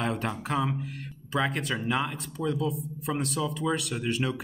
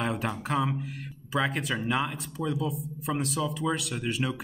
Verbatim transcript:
dot com. Brackets are not exportable from the software, so there's no